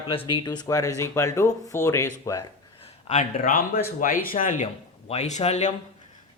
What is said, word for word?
plus d two square is equal to four a square. And rhombus vaishalyam, vaishalyam